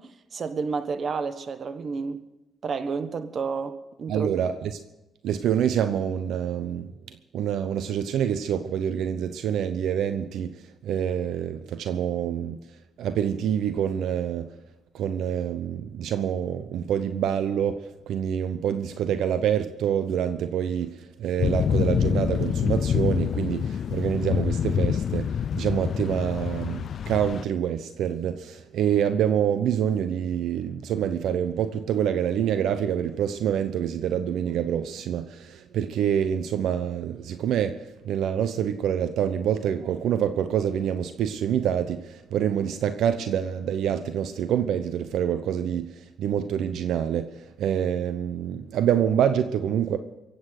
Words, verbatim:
se ha del materiale, eccetera. Quindi prego, intanto Allora, introduco. l'Es- l'Espleo, noi siamo un, um, una- un'associazione che si occupa di organizzazione di eventi, eh, facciamo um, aperitivi con, eh, con, ehm, diciamo, un po' di ballo, quindi un po' di discoteca all'aperto durante poi eh, l'arco della giornata, consumazioni, e quindi organizziamo queste feste, diciamo, a tema country western, e abbiamo bisogno di, insomma, di fare un po' tutta quella che è la linea grafica per il prossimo evento che si terrà domenica prossima, perché insomma, siccome nella nostra piccola realtà ogni volta che qualcuno fa qualcosa veniamo spesso imitati, vorremmo distaccarci da- dagli altri nostri competitor e fare qualcosa di, di molto originale. Ehm, abbiamo un budget comunque